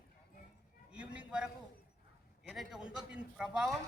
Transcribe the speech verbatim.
evening వరకు ఏదైతే ఉందో దీని ప్రభావం